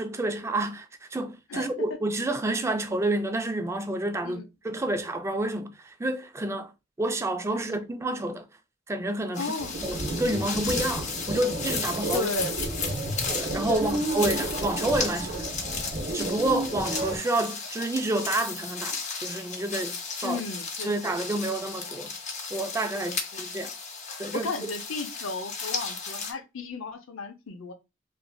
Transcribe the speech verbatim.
特别差，就就是我我其实很喜欢球类运动，但是羽毛球我就是打的嗯，就特别差，我不知道为什么，因为可能我小时候是学乒乓球的，感觉可能乒乓哦，球跟羽毛球不一样，我就一直打不好。对，然后网球我也打，网球我也蛮喜欢的，只不过网球需要就是一直有搭子才能打，就是你就得报，嗯，所以打的对。就没有那么多。我大概是这样，对，就我感觉壁球和网球它比羽毛球难挺多。